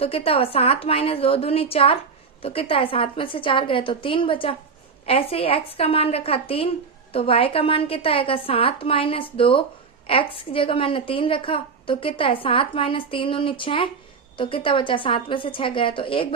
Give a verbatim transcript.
तो कितना हुआ सात माइनस दो दूनी चार, तो कितना है सात में से चार गए तो तीन बचा। ऐसे ही x का मान रखा तीन, तो y का मान कितना आएगा सात माइनस दो, x की जगह मैंने तीन रखा तो कितना है सात माइनस तीन दूनी छह, तो कितना बचा सात में से छह गया तो एक